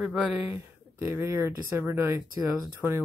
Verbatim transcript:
Everybody, David here, December ninth, two thousand twenty-one.